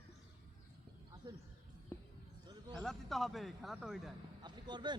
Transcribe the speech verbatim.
খেলা দিতে হবে, খেলা তো ওইটাই। আপনি করবেন?